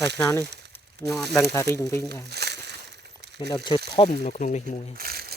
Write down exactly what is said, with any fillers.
Tại sao này nó đang thả rình vinh à mình đang chơi thom nó không này mùi